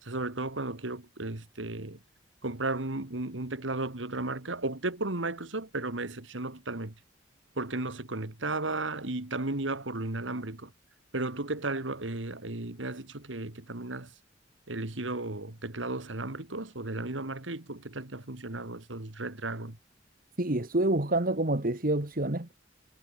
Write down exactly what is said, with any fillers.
O sea, sobre todo cuando quiero este, comprar un, un- un teclado de otra marca. Opté por un Microsoft, pero me decepcionó totalmente, porque no se conectaba y también iba por lo inalámbrico. Pero tú, ¿qué tal? Eh, eh, me has dicho que, que también has elegido teclados alámbricos o de la misma marca y co- ¿qué tal te ha funcionado esos Red Dragon? Sí, estuve buscando, como te decía, opciones,